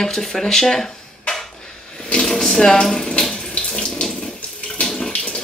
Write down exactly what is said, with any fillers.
able to finish it. So